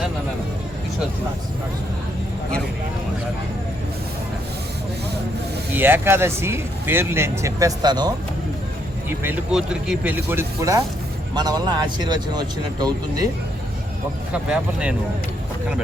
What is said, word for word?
না না না ఈ ఏకాదశి పేర్లు నేను చెప్పేస్తాను. ఈ పెళ్లి కూతురికి పెళ్లి కొడుకు కూడా మన వల్ల ఆశీర్వచనం వచ్చినట్టు అవుతుంది. ఒక్క పేపర్ నేను పక్కన